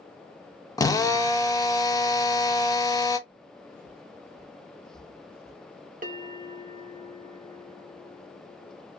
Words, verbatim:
(no speech)